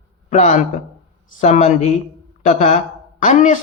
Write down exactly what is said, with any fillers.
प्रांत संबंधी तथा अन्य